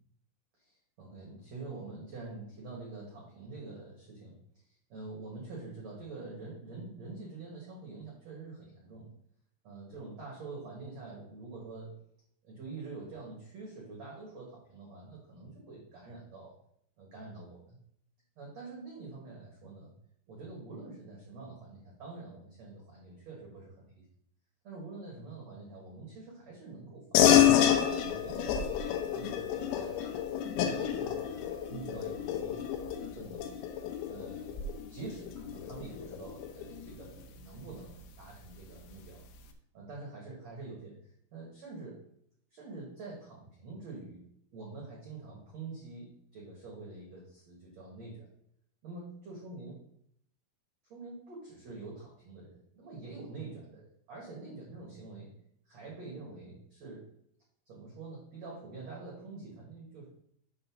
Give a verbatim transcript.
OK，其实我们既然你提到这个躺平这个事情，呃，我们确实知道这个人人人际之间的相互影响确实是很严重的。呃，这种大社会环境下，如果说呃就一直有这样的趋势，就大家都说躺平的话，那可能就会感染到呃感染到我们。呃，但是另一方面来说呢，我觉得无论是在什么样的环境下，当然我们现在的环境确实不是很理想，但是无论在什么样的环境下，我们其实还是能够发呃，即使可能他们也不知道呃这个能不能达成这个目标，呃，但是还是还是有些，呃，甚至甚至在躺平之余，我们还经常抨击这个社会的一个词，就叫内卷。那么就说明说明不只是有躺平的人，那么也有内卷的人，而且内卷这种行为还被认为是怎么说呢？比较普遍，大家都在抨击它，那就是